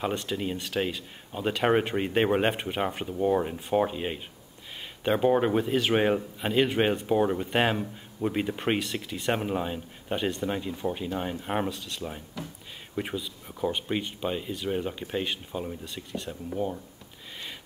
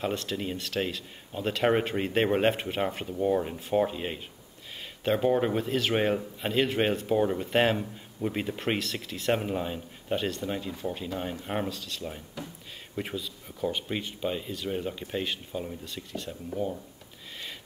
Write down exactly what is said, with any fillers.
Palestinian state on the territory they were left with after the war in forty-eight. Their border with Israel and Israel's border with them would be the pre sixty-seven line, that is the nineteen forty-nine armistice line, which was, of course, breached by Israel's occupation following the sixty-seven war.